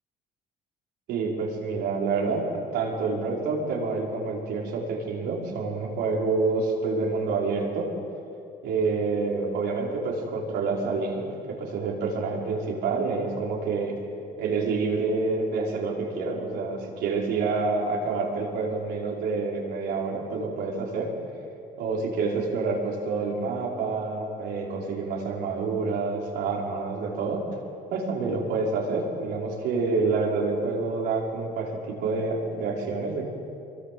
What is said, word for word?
Y pues mira, la verdad, tanto el Breath of the Wild como el Tears of the Kingdom son juegos pues de mundo abierto. Eh, obviamente pues controlas a Link, que pues es el personaje principal y ahí es como que eres libre de hacer lo que quieras. O sea, si quieres ir a acabarte el juego en menos de media hora, pues lo puedes hacer. O si quieres explorar pues todo el mapa, eh, conseguir más armaduras, armas, de todo, pues también lo puedes hacer. Digamos que la verdad el juego da como para ese tipo de, de acciones, de